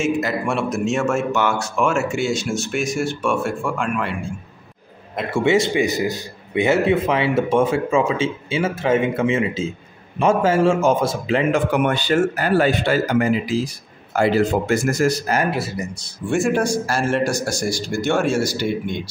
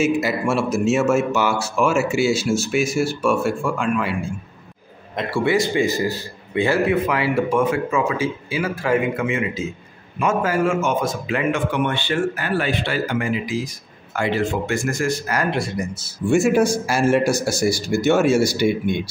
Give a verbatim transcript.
at one of the nearby parks or recreational spaces perfect for unwinding. At Kuber Spaces, we help you find the perfect property in a thriving community. North Bangalore offers a blend of commercial and lifestyle amenities, ideal for businesses and residents. Visit us and let us assist with your real estate needs.